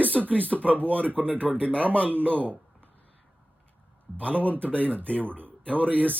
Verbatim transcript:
యేసుక్రీస్తు ప్రభువారికి ఉన్నటువంటి నామాల్లో బలవంతుడైన దేవుడు ఎవరు? యేసు